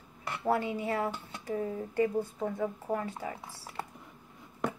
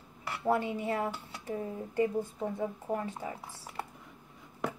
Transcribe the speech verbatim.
one and a half tablespoons of cornstarch.